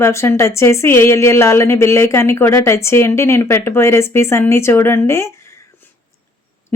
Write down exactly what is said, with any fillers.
Option touch చేసి ALL all అని bell ఐకాన్ని కూడా టచ్ చేయండి. నేను పెట్టబోయే రెసిపీస్ అన్నీ చూడండి.